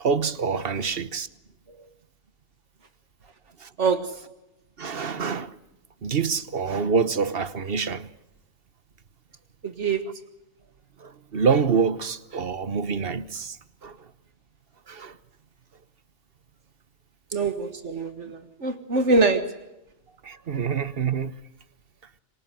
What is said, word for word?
Hugs or handshakes? Hugs. Gifts or words of affirmation? Gift. Long walks or movie nights? No works on movie night. Mm, movie night.